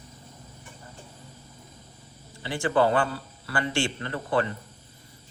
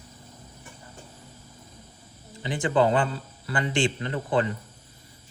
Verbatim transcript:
อันนี้จะบอกว่ามันดิบนะทุกคน